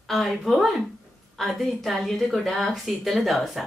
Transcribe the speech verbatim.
ආයිබෝවන්. අද ඉතාලියට ගොඩාක් සීතල දවසක්.